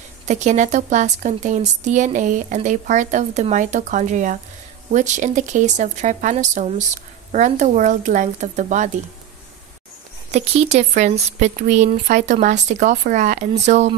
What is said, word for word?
The kinetoplast contains D N A and a part of the mitochondria, which in the case of trypanosomes, run the world length of the body. The key difference between Phytomastigophora and Zoomastodon